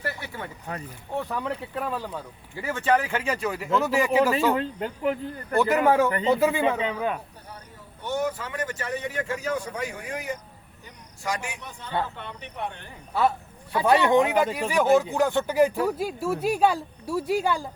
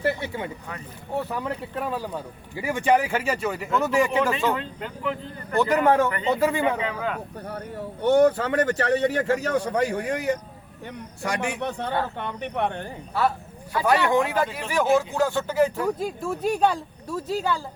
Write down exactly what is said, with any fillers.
ਇੱਕ ਮਿੰਟ ਹਾਂਜੀ ਉਹ ਸਾਹਮਣੇ ਕਿੱਕਰਾਂ ਵੱਲ ਮਾਰੋ ਜਿਹੜੀਆਂ ਵਿਚਾਲੇ ਖੜੀਆਂ ਚੋਜਦੇ ਉਹਨੂੰ ਦੇਖ ਕੇ ਦੱਸੋ ਬਿਲਕੁਲ ਜੀ ਉਧਰ ਮਾਰੋ ਉਧਰ ਵੀ ਮਾਰੋ ਉਹ ਸਾਹਮਣੇ ਵਿਚਾਲੇ ਜਿਹੜੀਆਂ ਖੜੀਆਂ ਉਹ ਸਫਾਈ ਹੋਈ ਹੋਈ ਹੈ ਸਾਡੀ ਸਾਰਾ ਰੁਕਾਵਟ ਹੀ ਪਾ ਰਹੇ ਆ ਸਫਾਈ ਹੋਣੀ ਤਾਂ ਕਿਸੇ ਹੋਰ ਕੂੜਾ ਸੁੱਟ ਕੇ ਇੱਥੇ ਦੂਜੀ ਦੂਜੀ ਗੱਲ ਦੂਜੀ ਗੱਲ